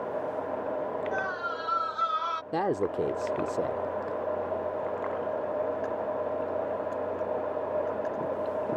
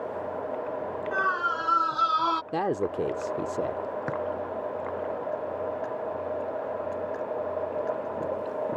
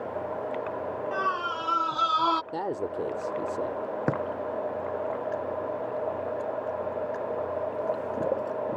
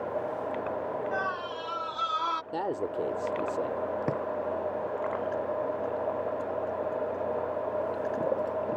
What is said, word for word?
That is the case, he said.